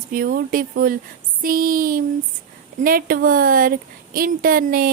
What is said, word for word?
beautiful seams, network, internet.